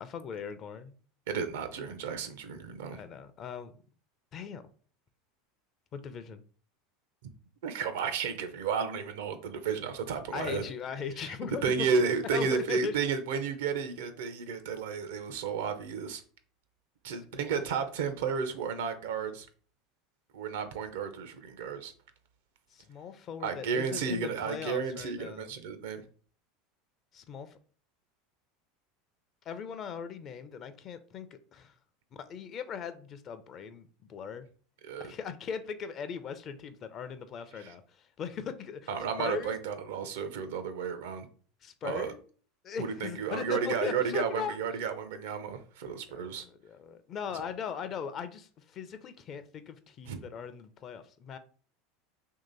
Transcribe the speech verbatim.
I fuck with Aragorn. It is not Jaren Jackson Junior though. I know. Um, damn. What division? Come on, I can't give you. I don't even know what the division off the top of my I head. I hate you. I hate you. The thing is, the thing is, the thing is, when you get it, you gotta think, you gotta think like it was so obvious. Just think of top ten players who are not guards, who are not point guards or shooting guards. Small forward. I guarantee you're gonna. I guarantee right you're gonna mention his name. Small. Everyone I already named, and I can't think. My, you ever had just a brain blur? Yeah. I can't think of any Western teams that aren't in the playoffs right now. Like, like I, I might have blanked on it also if it was the other way around. Spurs. Uh, what do you think? You, you already got. You already got. Wemby, you already got Wembanyama for the Spurs. No, I know. I know. I just physically can't think of teams that are in the playoffs. Matt.